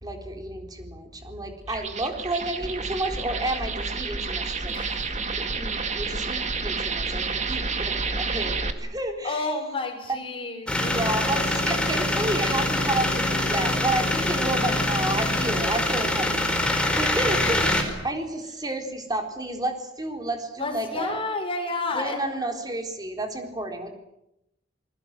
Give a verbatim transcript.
like you're eating too much. I'm like, I look like I'm eating too much, or am I just eating too much? She's like, you just eat way too much. Like, you eat like a pig. Oh my jeez. Yeah, that's really happy how I think that. But I think it will right now. I'll feel it. I'll feel it. I need to seriously stop. Please, let's do, let's do let's, like. Yeah, yeah, yeah. Yeah, no, no, no, seriously. That's important.